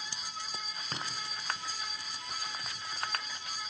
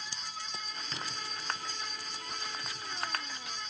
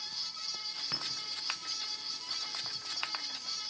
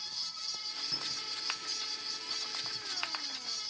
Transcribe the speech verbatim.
(no speech)